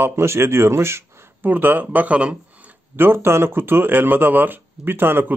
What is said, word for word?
altmış ediyormuş. Burada bakalım dört tane kutu elmada var. Bir tane kutu